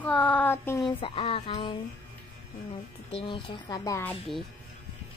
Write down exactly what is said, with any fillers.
Ko tingin sa akin, nagtitingin siya ka daddy.